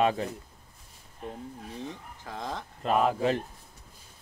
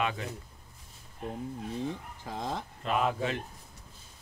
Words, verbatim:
रागल रागल